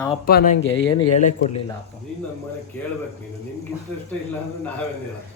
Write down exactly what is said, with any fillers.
ಅಪ್ಪ ನಂಗೆ ಏನು ಹೇಳೇ ಕೊಡ್ಲಿಲ್ಲ ಅಪ್ಪ. ನೀನು ನಮ್ಮ ಮನೆ ಕೇಳ್ಬೇಕು, ನೀನು ನಿನ್ಗೆ ಇಂಟ್ರೆಸ್ಟ್ ಇಲ್ಲ ಅಂದ್ರೆ ನಾವೇನು ಹೇಳ.